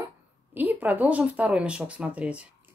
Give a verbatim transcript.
И продолжим второй мешок смотреть.